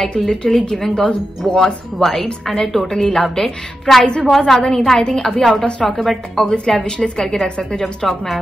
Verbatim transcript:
like literally giving those boss vibes and I totally loved it. Price भी बहुत ज्यादा नहीं था, आई थिंक अभी आउट ऑफ स्टॉक है, बट ऑब्वियसली आप विश लिस्ट करके रख सकते हो जब स्टॉक में आए।